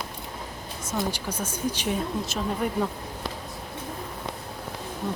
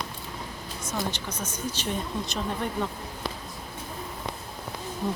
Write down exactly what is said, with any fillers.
Сонечко засвічує, нічого не видно.